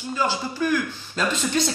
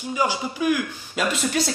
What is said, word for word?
Kinder, je peux plus. Mais en plus, le pire, c'est